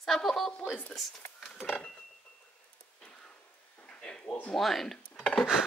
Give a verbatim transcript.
Is that what, what is this? It was. Wine.